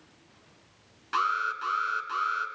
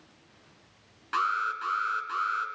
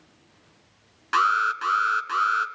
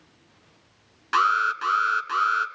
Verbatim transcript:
(no speech)